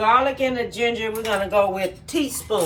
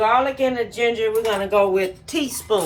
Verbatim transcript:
Garlic and the ginger, we're gonna go with teaspoon.